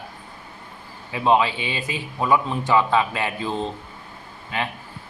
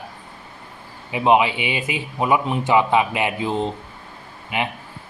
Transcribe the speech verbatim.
ไปบอกไอเอสิว่ารถมึงจอดตากแดดอยู่นะ